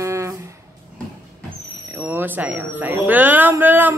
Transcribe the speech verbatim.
Oh sayang, sayang. Belum, belum.